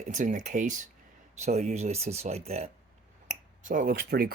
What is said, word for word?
it's in the case, so it usually sits like that. So it looks pretty cool.